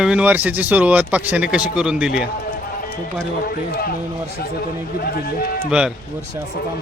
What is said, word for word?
नवीन वर्षाची सुरुवात पक्षाने कशी करून दिली आहे? खूप भारी वाटते. नवीन वर्षाचं त्यांनी गिफ्ट दिले. बर वर्ष असं काम